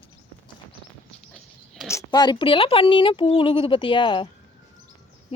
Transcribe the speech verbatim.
பாரு இப்படியெல்லாம் பண்ணினா பூ உழுகுது பார்த்தியா?